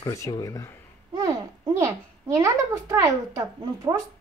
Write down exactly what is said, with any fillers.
Красивые, да? Ну, не, не надо устраивать так, ну просто